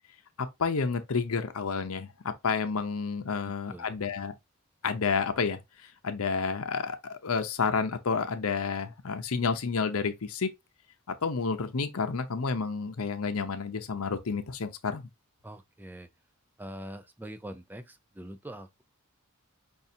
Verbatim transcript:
Apa yang nge-trigger awalnya? Apa emang, eee, Oke. ada ada apa ya, ada, eee, saran atau ada, eee, sinyal-sinyal dari fisik atau murni karena kamu emang kayak nggak nyaman aja sama rutinitas yang sekarang? Oke, eee, sebagai konteks, dulu tuh aku